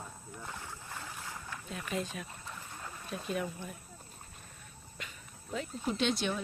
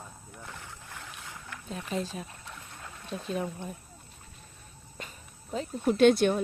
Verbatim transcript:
দেখাই যাক এটা কিরম হয়। ওই ফুটেছে।